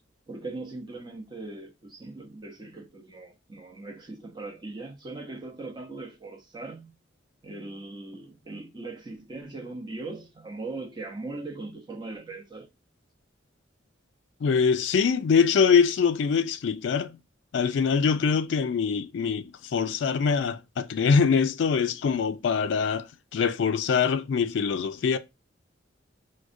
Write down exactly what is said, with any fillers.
¿Por qué no simplemente pues, simple- decir que pues, no, no, no existe para ti ya? Suena que estás tratando de forzar el- el- la existencia de un dios a modo de que amolde con tu forma de pensar. Eh, sí, de hecho es lo que iba a explicar. Al final yo creo que mi, mi forzarme a, a creer en esto es como para reforzar mi filosofía.